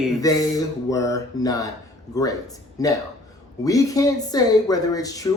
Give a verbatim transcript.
They were not great. Now, we can't say whether it's true